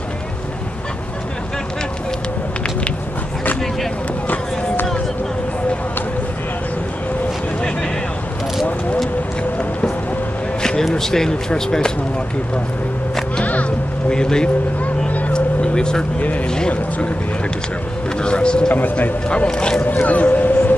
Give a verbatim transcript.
We understand you're trespassing on Lockheed property. Will you leave? Will you leave, sir? Yeah, anymore. That's going to be it. Take this over. You're arrested. Come with me. I will.